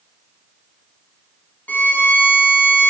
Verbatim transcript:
(no speech)